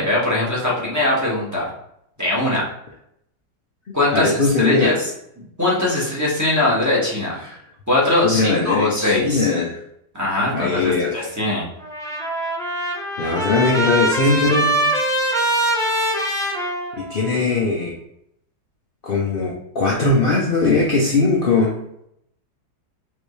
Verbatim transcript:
Vea, por ejemplo, esta primera pregunta. De una. A ¿Cuántas ver, tú que estrellas, miras. cuántas estrellas tiene la bandera de China? ¿Cuatro, La cinco bandera o de seis? China. Ajá, A ¿cuántas ver. estrellas tiene? La más grande que está en el centro. Y tiene como cuatro más, no diría que cinco.